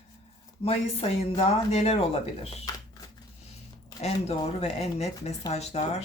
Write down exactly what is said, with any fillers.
Mayıs ayında neler olabilir? En doğru ve en net mesajlar